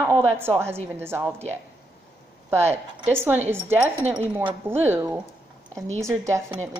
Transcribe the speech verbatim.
Not all that salt has even dissolved yet. But this one is definitely more blue, and these are definitely